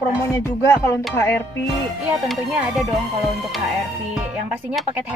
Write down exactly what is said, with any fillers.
promonya juga kalau untuk H R V? Iya tentunya ada dong kalau untuk H R V. Yang pastinya paket